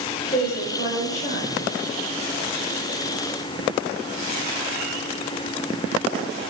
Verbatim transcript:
Basic Oil Shine.